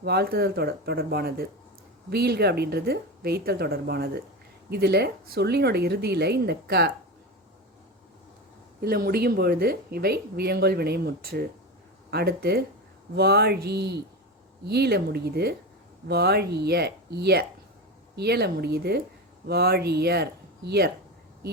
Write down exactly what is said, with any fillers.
வாழ்த்துதல் தொட தொடர்பானது. வீழ்க அப்படின்றது வைத்தல் தொடர்பானது. இதில் சொல்லினோட இறுதியில் இந்த க இதில் முடியும் பொழுது இவை வியங்கோல் வினைமுற்று. அடுத்து வாழி ஈல முடியுது, வாழிய இய இயல முடியுது, வாழியர் இயர்